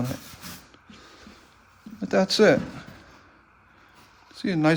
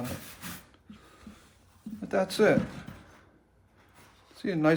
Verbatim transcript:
But that's it. See a nice